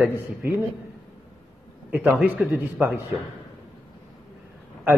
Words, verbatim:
La discipline est en risque de disparition.